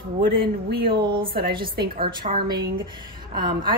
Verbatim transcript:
wooden wheels that I just think are charming. Um, I